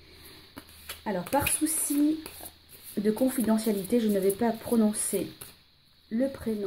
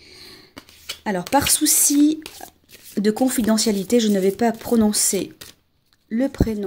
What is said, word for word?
Alors, par souci de confidentialité, je ne vais pas prononcer le prénom